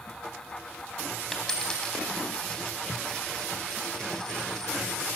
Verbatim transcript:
(no speech)